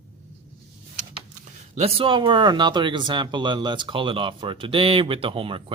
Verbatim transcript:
Let's do our another example and let's call it off for today with the homework question.